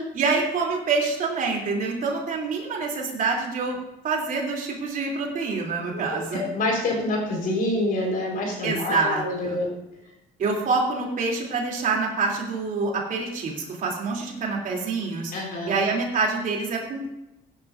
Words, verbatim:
E aí come peixe também, entendeu? Então não tem a mínima necessidade de eu fazer dois tipos de proteína, no caso. É mais tempo na cozinha, né, mais Exato. trabalho. Eu foco no peixe para deixar na parte do aperitivos, que eu faço um monte de canapézinhos, e aí Aham. a metade deles é com